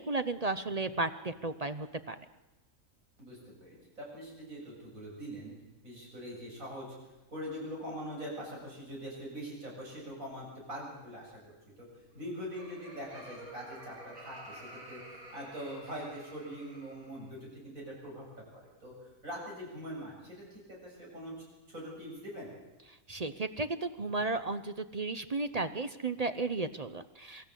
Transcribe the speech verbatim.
এগুলা কিন্তু আসলে বাড়তি একটা উপায় হতে পারে। বুঝতে পেরেছি। তো আপনি আসলে যে তথ্যগুলো দিলেন, বিশেষ করে এই যে সহজ করে যেগুলো কমানো যায়, পাশাপাশি যদি আসলে বেশি চাপ হয় সেটাও কমাতে পারবেন বলে আশা করছি। তো দীর্ঘদিন যদি দেখা যায় যে কাজের চাপটা থাকে সেক্ষেত্রে আ তো হয় যে শরীর এবং মন দুটোতে কিন্তু এটার প্রভাবটা পড়ে। তো রাতে যে ঘুমের মান সেটা ঠিক রাখতে আসলে কোনো ছ ছোট টিপস দিবেন? সেক্ষেত্রে কিন্তু ঘুমানোর অন্তত ত্রিশ মিনিট আগে স্ক্রিনটা এড়িয়ে চলুন।